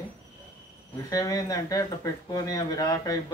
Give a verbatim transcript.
విషయం ఏంటంటే అట్లా పెట్టుకొని అవి రాక